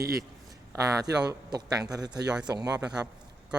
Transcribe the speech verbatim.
มีอีกอ่าที่เราตกแต่งทยอยส่งมอบนะครับก็